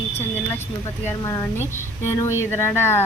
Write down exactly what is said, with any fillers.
చందన లక్ష్మీపతి గారి మనవన్ని. నేను ఎదురాడ